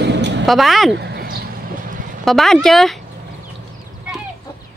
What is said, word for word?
พ่อบ้านพ่อบ้านเจอ